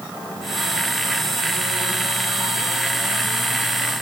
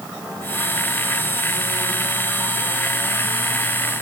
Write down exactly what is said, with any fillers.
(no speech)